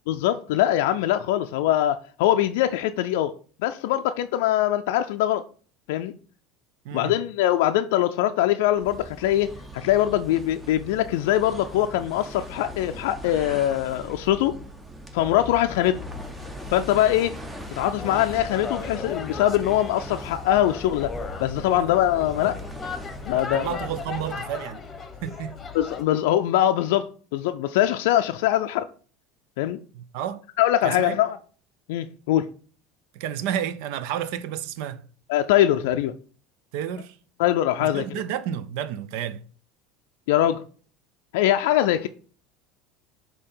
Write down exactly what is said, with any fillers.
بالظبط. لا يا عم لا خالص، هو هو بيديلك الحته دي اه، بس برضك انت ما, ما انت عارف ان ده غلط، فاهمني. امم. وبعدين وبعدين انت لو اتفرجت عليه فعلا برضك هتلاقي ايه، هتلاقي برضك بي- بي- بيبني لك ازاي برضك هو كان مقصر في حق في حق آه، اسرته، فمراته راحت خانته، فانت بقى ايه، تتعاطف معاه ان هي خانته بحيث بسبب ان هو مقصر في حقها والشغل ده، بس ده طبعا ده بقى ما لا، ما ده ما طب غلطان برضه، فاهم يعني. بس بس هو بقى بالظبط بالظبط، بس هي شخصيه شخصيه عايزه الحرق، فاهمني. اه. انا اقول لك كان على حاجه، اسمها ايه؟ احنا امم قول. كان اسمها ايه؟ انا بحاول افتكر بس اسمها. آه تايلور تقريبا، تايلور. تايلور او مش حاجه ده زي ده, كده. ده ابنه، ده ابنه تهيألي. يا راجل، هي حاجه زي كده.